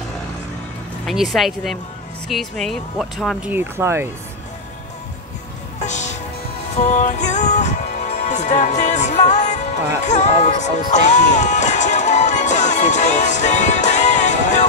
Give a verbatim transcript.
and you say to them, excuse me, what time do you close? For you, is that this life? Alright, well, I will, I will stand here.